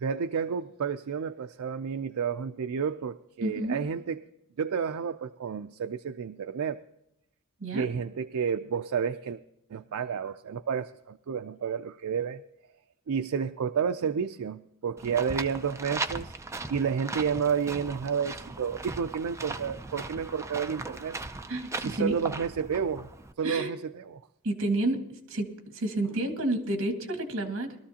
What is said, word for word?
Fíjate que algo parecido me pasaba a mí en mi trabajo anterior porque hay Ujú. gente, yo trabajaba pues con servicios de internet y hay ¿Ya? gente que vos sabés que no paga, o sea, no paga sus facturas, no paga lo que debe y se les cortaba el servicio porque ya debían dos meses y la gente llamaba bien enojada diciendo, ¿y por qué me han cortado, por qué me han cortado el internet? Si Y, solo dos teni- meses debo, solo dos meses debo. y tenían, se, se sentían con el derecho a reclamar.